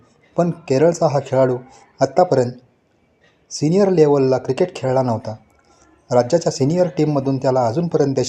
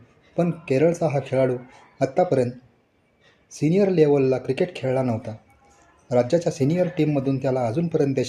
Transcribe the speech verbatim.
पण केरळचा हा खेळाडू आत्तापर्यंत सिनियर लेवलला क्रिकेट खेळला नव्हता. राज्याच्या सिनियर टीममधून त्याला अजूनपर्यंत